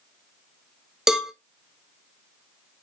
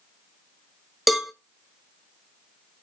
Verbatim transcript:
(no speech)